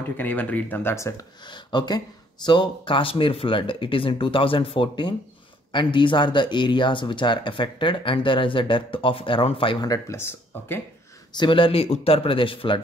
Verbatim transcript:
you can even read them. That's it. Okay. So Kashmir flood, it is in two thousand fourteen, and these are the areas which are affected, and there is a death of around five hundred plus. Okay. Similarly, Uttar Pradesh flood.